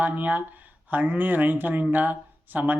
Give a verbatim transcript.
ಸಾಮಾನ್ಯ ಹಣ್ಣು ರೈತರಿಂದ ಸಂಬಂಧ